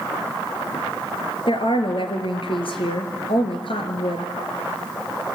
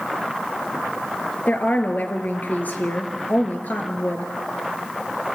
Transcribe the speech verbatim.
There are no evergreen trees here, only cottonwood.